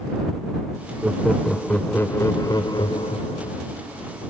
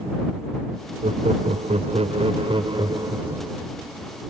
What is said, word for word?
(no speech)